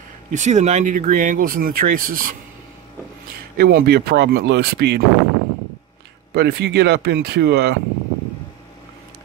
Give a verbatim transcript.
You see the ninety degree angles in the traces? It won't be a problem at low speed. But if you get up into uh,